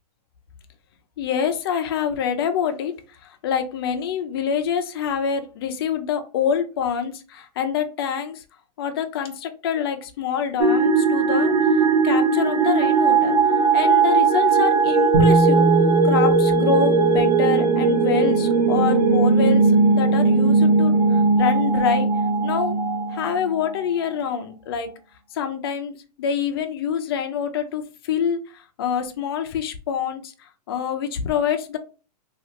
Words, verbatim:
Yes, I have read about it. Like many villages have uh, received the old ponds and the tanks or the constructed like small dams to the capture of the rainwater. And the results are impressive. Crops grow better and wells or borewells that are used to run dry now have a water year round. Like sometimes they even use rainwater to fill uh, small fish ponds uh, which provides the